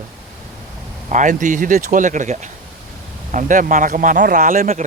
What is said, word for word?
ఆయన తీసి తెచ్చుకోవాలి ఇక్కడికి, అంటే మనకు మనం రాలేము ఇక్కడ.